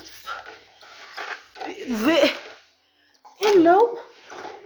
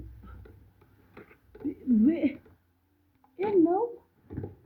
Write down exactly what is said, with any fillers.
የለው